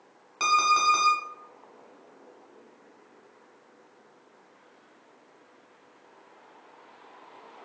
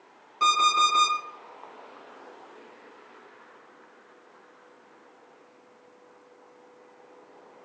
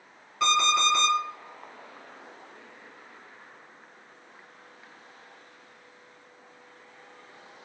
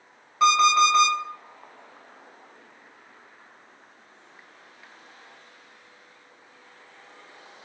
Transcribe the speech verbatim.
(no speech)